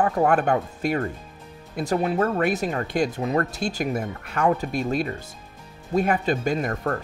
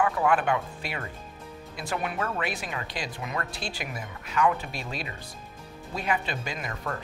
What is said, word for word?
talk a lot about theory. And so when we're raising our kids, when we're teaching them how to be leaders, we have to have been there first.